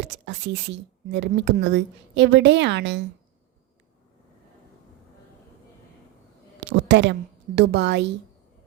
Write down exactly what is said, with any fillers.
George Assisi നിർമ്മിക്കുന്നത് എവിടെയാണ്? ഉത്തരം ദുബായ്.